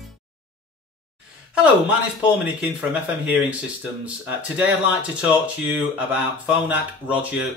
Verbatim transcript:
Hello, my name is Paul Minikin from F M Hearing Systems. Uh, today I'd like to talk to you about Phonak Roger